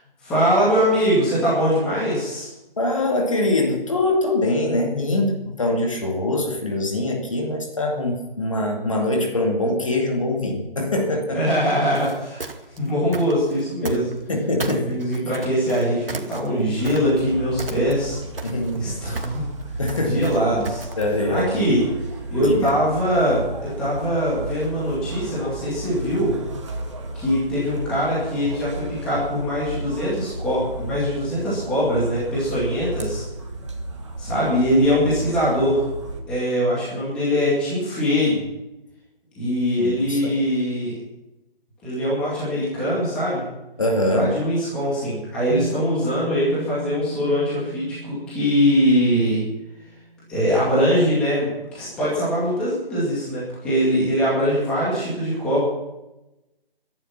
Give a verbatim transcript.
Fala, meu amigo, você tá bom demais? Fala, querido. Tô, tô bem, né? Indo. Tá um dia chuvoso, friozinho aqui, mas tá um- uma, uma noite para um bom queijo e um bom vinho. Bom gosto, isso mesmo. Um vinhozinho pra aquecer a gente, porque tá um gelo aqui, meus pés estão gelados. É, Aqui, eu tava, eu tava vendo uma notícia, não sei se você viu, que teve um cara que ele já foi picado por mais de duzentas co- mais de duzentas cobras, né, peçonhentas, sabe? E ele é um pesquisador, é, eu acho que o nome dele é Tim Friede, e isso aí. ele, ele é um norte-americano, sabe? Lá Aham. de Wisconsin. Aí eles estão usando ele para fazer um soro antiofídico que é, abrange, né? Que pode salvar muitas vidas isso, né? Porque ele, ele abrange vários tipos de cobra.